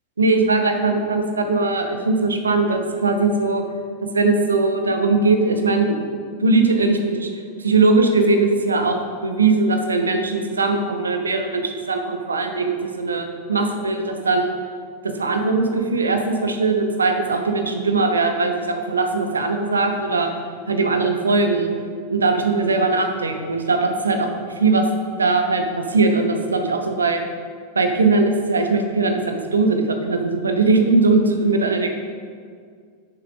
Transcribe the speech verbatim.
Ne, ich war grad nur fand es grad nur ich finde es so spannend, dass quasi so dass wenn es so darum geht ich meine, polit äh, nicht politisch, psychologisch gesehen ist es ja auch bewiesen, dass wenn Menschen zusammenkommen oder wenn mehrere Menschen zusammenkommen, vor allen Dingen und sich so 'ne Masse bildet, dass dann das Verantwortungsgefühl erstens verschwindet und zweitens auch die Menschen dümmer werden, weil sie sich darauf verlassen, was der andere sagt oder halt dem anderen folgen und dadurch nicht mehr selber nachdenken. Ich glaube, das ist halt auch viel, was da halt passiert und das ist, glaube ich, auch so bei bei Kindern ist es ja ich möchte Kindern nicht sagen, dass sie dumm sind. Ich glaube, Kinder sind super intelligent und dumm mit